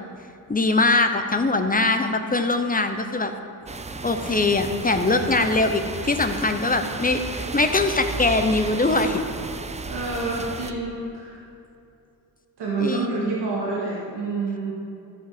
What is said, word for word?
ดีมากทั้งหัวหน้าทั้งแบบเพื่อนร่วมงานก็คือแบบโอเคอ่ะแถมเลิกงานเร็วอีกที่สำคัญก็แบบไม่ไม่ต้องสแกนนิ้วด้วยเออจริงแต่มันต้องอยู่ที่พอด้วยแหละอืม